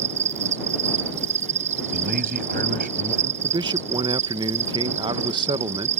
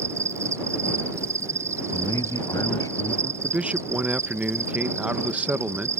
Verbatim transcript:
The lazy Irish over. The bishop one afternoon came out of the settlement